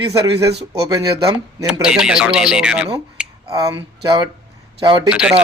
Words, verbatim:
ఈ services open చేద్దాం. నేను ప్రెసెంట్ హైదరాబాద్లో ఉన్నాను కాబట్టి కాబట్టి ఇక్కడ